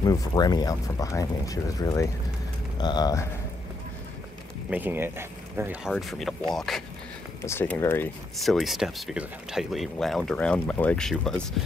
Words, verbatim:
move Remy out from behind me. She was really uh, making it very hard for me to walk. I was taking very silly steps because of how tightly wound around my leg she was.